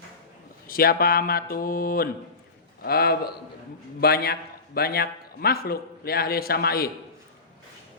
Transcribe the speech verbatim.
Siapa amatun? Uh, banyak banyak makhluk li ahli samai.